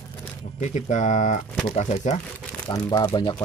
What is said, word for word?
Oke, kita buka saja tanpa banyak